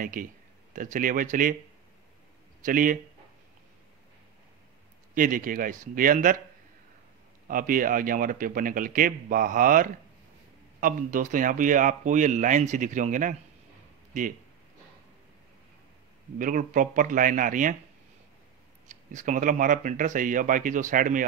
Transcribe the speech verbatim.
की। तो चलिए भाई, चलिए चलिए ये देखिए गाइस, गए अंदर। अब ये आ गया हमारा पेपर निकल के बाहर। अब दोस्तों यहाँ पे ये आपको ये लाइन से दिख रही होंगे ना, ये बिल्कुल प्रॉपर लाइन आ रही है। इसका मतलब हमारा प्रिंटर सही है। बाकी जो साइड में